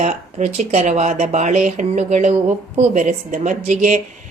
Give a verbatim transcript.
ರುಚಿಕರವಾದ ಬಾಳೆಹಣ್ಣುಗಳು, ಉಪ್ಪು ಬೆರೆಸಿದ ಮಜ್ಜಿಗೆ,